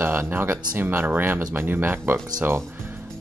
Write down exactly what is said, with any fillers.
uh, now got the same amount of RAM as my new MacBook, so